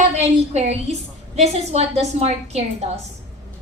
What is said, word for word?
If you have any queries, this is what the Smart Care does.